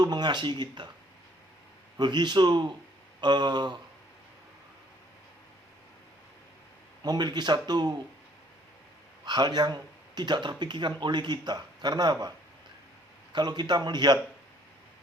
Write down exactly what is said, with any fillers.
mengasihi kita, begitu uh, memiliki satu hal yang tidak terpikirkan oleh kita. Karena apa? Kalau kita melihat